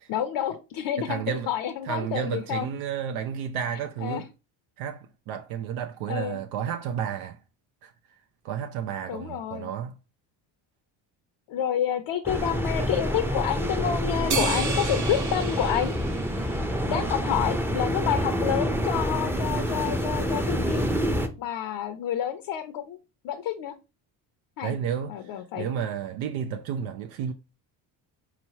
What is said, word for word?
Đúng đúng. Cái thằng Đang tự nhân vật hỏi em có ấn thằng nhân tượng gì vật không. chính ờ, đánh guitar các thứ, À, hát đoạn, em nhớ đoạn cuối là ừ, có hát cho bà, có hát cho bà của đúng của rồi. nó. Rồi à, cái cái đam mê, cái yêu thích của anh, cái ngôi nghề của anh, cái sự quyết tâm của anh đáng học hỏi, là cái bài học lớn cho cho cho cho cho cái phim mà người lớn xem cũng vẫn thích nữa. Đấy, Hay. nếu Ờ, rồi nếu phải. mà Disney tập trung làm những phim